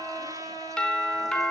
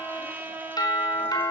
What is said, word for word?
(no speech)